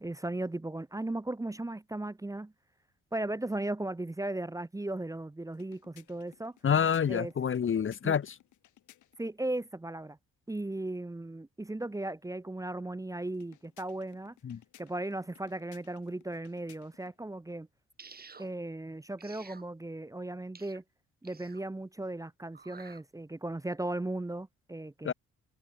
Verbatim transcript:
el sonido tipo con, ay, no me acuerdo cómo se llama esta máquina. Bueno, pero estos sonidos como artificiales de rasguidos de los, de los discos y todo eso. Ah, ya, Es, como el scratch. sí, esa palabra. Y, mm, y siento que, ha- que hay como una armonía ahí que está buena, Mm. que por ahí no hace falta que le metan un grito en el medio. O sea, es como que eh, yo creo como que obviamente dependía mucho de las canciones eh, que conocía todo el mundo, eh, que